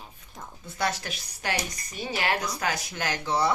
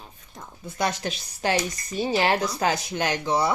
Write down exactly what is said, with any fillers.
To. Dostałaś też Stacy, nie? Dostałaś Lego.